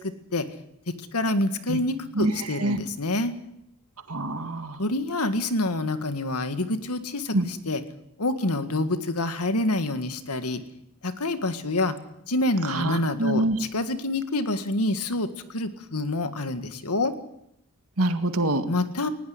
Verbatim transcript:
作って敵から見つかりにくくしているんでねえ。すね。ああ。鳥やリスの中には入り口を小さくうん。して大きな動物が入れないようにしたり、高い場所や地面の穴あなど近あ。づきにくい場所に巣を作る工夫もあるんですよ。なるほど。また